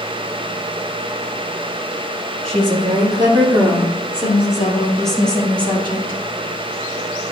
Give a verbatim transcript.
She's a very clever girl, said Missus Evelyn, dismissing the subject.